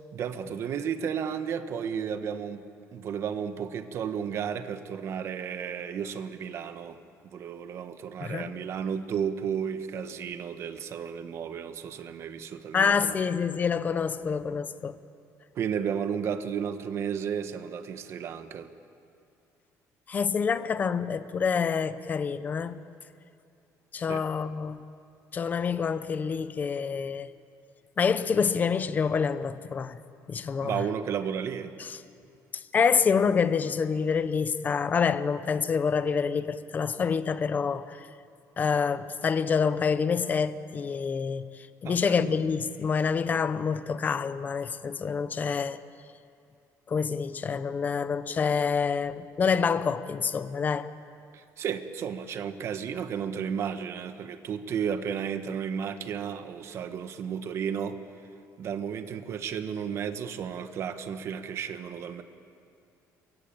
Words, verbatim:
Abbiamo fatto due mesi di Thailandia, poi abbiamo, volevamo un pochetto allungare per tornare. Io sono di Milano, volevo- volevamo tornare a Milano dopo il casino del Salone del Mobile, non so se l'hai mai vissuto a Ah, Milano. sì, sì, sì, lo conosco, lo conosco. Quindi abbiamo allungato di un altro mese e siamo andati in Sri Lanka. Eh, Sri Lanka tam- è pure carino, eh. Sì. C'ho, c'ho un amico anche lì che... Ma io tutti questi miei amici prima o poi li andrò a trovare, diciamo. Ma uno che lavora lì. Eh sì, uno che ha deciso di vivere lì sta... Vabbè, non penso che vorrà vivere lì per tutta la sua vita, però eh, sta lì già da un paio di mesetti e, e Ah, dice che è bello. bellissimo, è una vita molto calma, nel senso che non c'è, come si dice, non, non c'è... Non è Bangkok, insomma, dai. Sì, insomma, c'è un casino che non te lo immagini, eh, perché tutti appena entrano in macchina o salgono sul motorino, dal momento in cui accendono il mezzo suonano il clacson fino a che scendono dal mezzo.